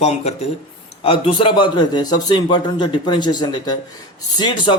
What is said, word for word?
Form करते हैं। और दूसरा बात रहता है, सबसे इंपॉर्टेंट जो डिफरेंशिएशन रहता है, सीड्स ऑफ